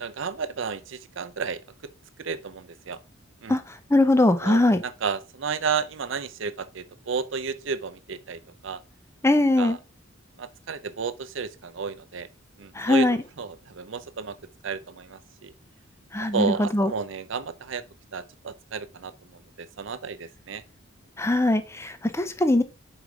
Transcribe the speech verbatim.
なん頑張ればいちじかんくらい、あく作れると思うんですよ。うん。あ、なるほど、そう、はい。なんかその間、今何してるかっていうと、ぼーっと YouTube を見ていたりとか、ええ。なんか、ま、疲れてぼーっとしてる時間が多いので、うん、そういうとはい。ころを多分もうちょっと上手く使えると思いますし、ああ、なるあとほど。朝もね、頑張って早く起きたらちょっとは疲れるかなと思うので、そのあたりですね。はい。ま、確かにね